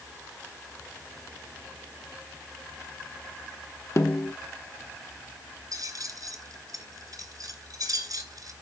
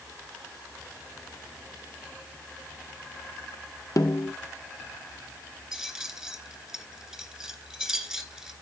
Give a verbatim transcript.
(no speech)